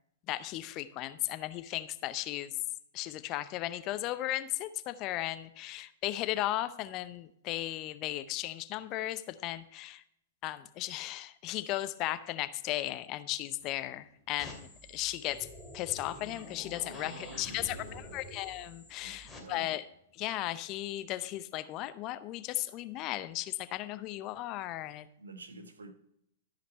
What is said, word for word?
that he frequents, and then he thinks that she's she's attractive, and he goes over and sits with her, and they hit it off, and then they they exchange numbers, but then um, he goes back the next day and she's there, and she gets pissed off at him because she doesn't rec- she doesn't remember him. But yeah, he does. He's like, what? What? We just we met, and she's like, I don't know who you are, and it, And then she gets freaked.